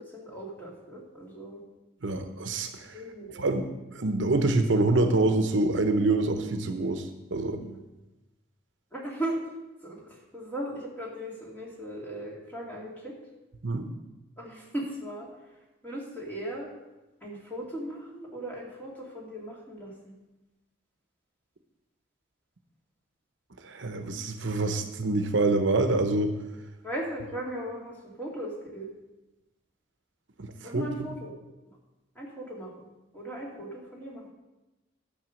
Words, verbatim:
Das hat auch das, ne? Also. Ja, das, vor allem der Unterschied von hunderttausend zu eine Million ist auch viel zu groß. Also, So, was ist das? Ich habe gerade die nächste, nächste äh, Frage angeklickt. hm. Und zwar, würdest du eher ein Foto machen oder ein Foto von dir machen lassen? Hä, was, ist- was ist denn die Qual der Wahl? Also, Ich weiß nicht, ich frage mich aber, was für ein Foto es gibt. ein Einfach mal ein Foto. Ein Foto machen. Oder ein Foto von dir machen.